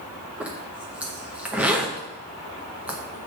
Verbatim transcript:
(no speech)